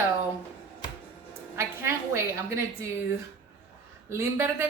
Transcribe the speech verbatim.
So I can't wait. I'm gonna do Lean Verde